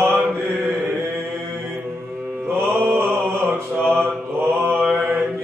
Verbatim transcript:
Amen.